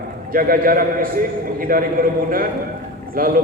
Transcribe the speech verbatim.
Jaga jarak fisik, menghindari kerumunan, lalu